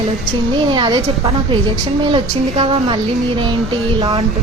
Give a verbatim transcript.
వచ్చింది. నేను అదే చెప్పాను, నాకు రిజెక్షన్ మెయిల్ వచ్చింది కదా, మళ్ళీ మీరేంటి ఇలా అంటున్నారు